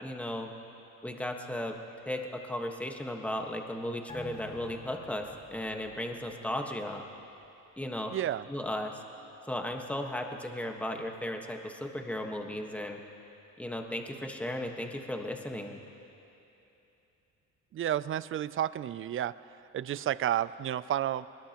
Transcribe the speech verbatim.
you know, we got to pick a conversation about, like, a movie trailer that really hooked us, and it brings nostalgia, you know, Yeah. to us. So I'm so happy to hear about your favorite type of superhero movies, and, you know, thank you for sharing and thank you for listening. Yeah, it was nice really talking to you, yeah. It just like, uh, you know, final